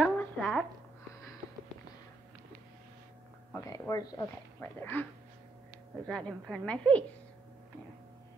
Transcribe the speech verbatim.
done with that. Okay, where's, okay, right there. It was right in front of my face.